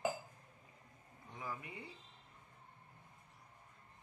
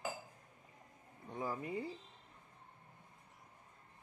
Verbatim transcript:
বলো আমি